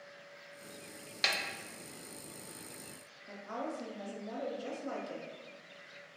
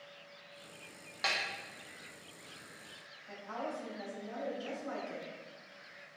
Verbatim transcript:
And Allison has another just like it.